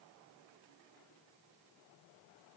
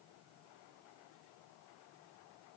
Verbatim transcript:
(no speech)